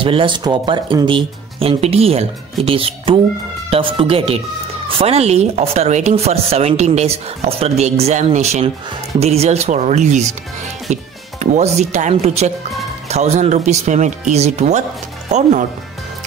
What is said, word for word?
well as topper in the N P T E L. It is too tough to get it. Finally, after waiting for seventeen days after the examination, the results were released. It was the time to check one thousand rupees payment. Is it worth or not?